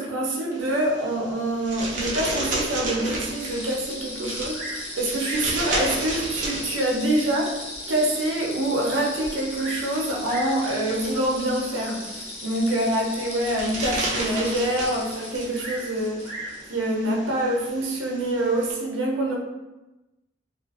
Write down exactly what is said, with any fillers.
Le principe de on n'est pas censé faire de bêtises, de casser quelque chose. Parce que je suis sûre, est-ce que tu, tu as déjà cassé ou raté quelque chose en euh, voulant bien faire? Donc euh, raté ouais, une tâche ménagère, faire quelque chose euh, qui euh, n'a pas fonctionné euh, aussi bien qu'on a.